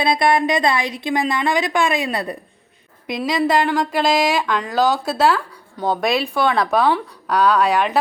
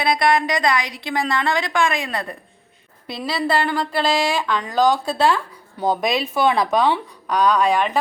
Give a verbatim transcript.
ജീവനക്കാരൻ്റെതായിരിക്കുമെന്നാണ് അവർ പറയുന്നത്. പിന്നെന്താണ് മക്കളെ? Unlock the mobile phone. അപ്പം ആ അയാളുടെ